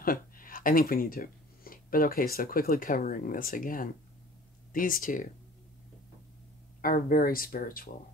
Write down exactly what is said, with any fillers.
I think we need to. But okay, so quickly covering this again. These two are very spiritual.